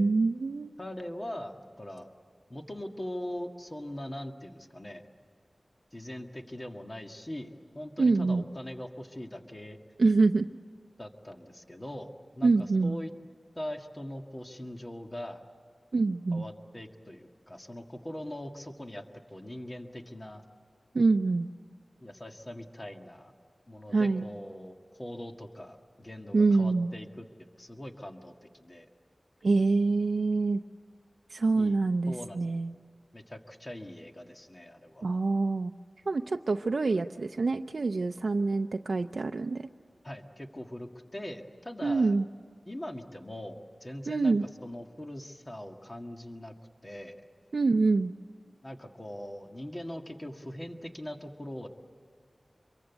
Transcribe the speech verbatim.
彼は、だから、もともとそんな、なんていうんですかね、慈善的でもないし、本当にただおうん金が欲しいだけうん。だったんですけど、なんかうんうん。そういった人のこう心情がうんうん変わっていくというか、その心の奥底にあったこう人間的なうんうん優しさみたいなもので、はい。こう、行動とか言動うが変わってん。いくっていうのがすごい感動的で、ええ、そういい、なんでそうなんですよ。すね。めちゃくちゃいい映画ですね、あれは。ああ。しかもちょっと古いやつですよね。きゅうじゅうさんねんって書いてあるんで。はい、結構古くて、たうだ、ん。今見ても全然なんかうん。その古さを感じなくて、うんうん。なんかこう、人間の結局普遍的なところ